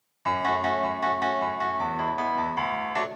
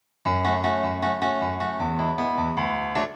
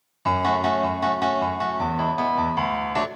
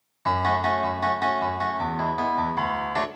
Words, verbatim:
(no speech)